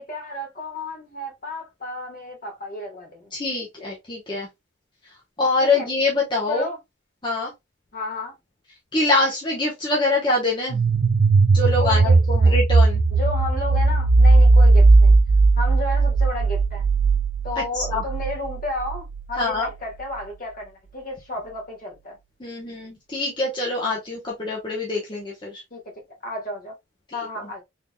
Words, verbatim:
प्यारा कौन है पापा, मेरे पापा, ये लगवा देंगे। ठीक है ठीक है। और ये बताओ, हाँ हाँ हाँ कि लास्ट में गिफ्ट्स वगैरह क्या देना है जो लोग आए रिटर्न? जो हम लोग है ना, नहीं नहीं कोई गिफ्ट नहीं, हम जो है सबसे बड़ा गिफ्ट है। तो अच्छा। तुम मेरे रूम पे आओ, हम डिसाइड करते हैं आगे क्या करना है। ठीक है, शॉपिंग वॉपिंग चलता है। हम्म ठीक है, चलो आती हूँ, कपड़े वपड़े भी देख लेंगे फिर। ठीक है ठीक है, आ जाओ जाओ। हाँ हाँ।